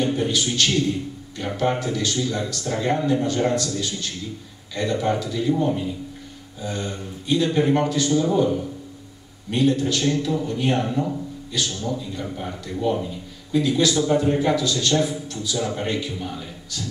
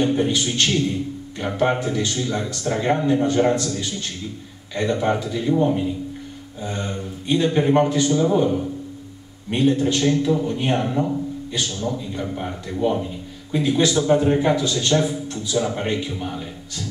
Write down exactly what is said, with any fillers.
per i suicidi, gran parte dei suicidi, la stragrande maggioranza dei suicidi è da parte degli uomini. Uh, idem per i morti sul lavoro, milletrecento ogni anno e sono in gran parte uomini. Quindi questo patriarcato, se c'è, funziona parecchio male.